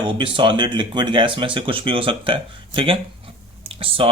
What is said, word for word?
वो भी solid liquid gas में से कुछ भी हो सकता है, ठीक है।